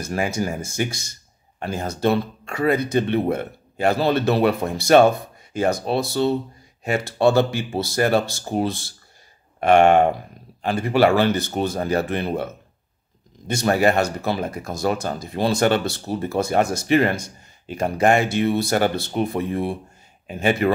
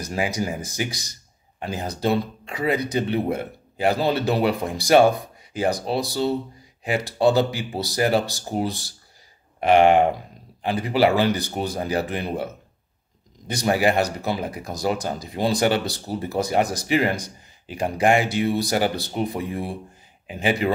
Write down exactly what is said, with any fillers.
since nineteen ninety-six, and he has done creditably well. He has not only done well for himself, he has also helped other people set up schools, uh, and the people are running the schools and they are doing well. This my guy has become like a consultant. If you want to set up a school because he has experience, he can guide you, set up the school for you, and help you run